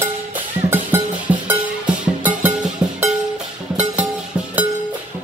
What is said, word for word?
(no speech)